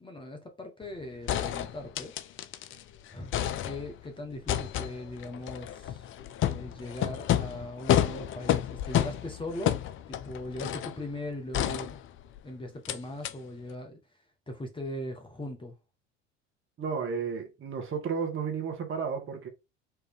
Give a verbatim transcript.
Bueno, en esta parte preguntarte eh, qué tan difícil fue, digamos, eh, llegar a un nuevo país. ¿Este, ¿Llegaste solo? Tipo, ¿llegaste tú primero y luego enviaste por más o llega, te fuiste junto? No, eh, nosotros nos vinimos separados porque